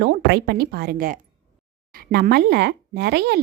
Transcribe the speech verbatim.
நீங்களும் ட்ரை பண்ணி பாருங்கள். நம்மள நிறைய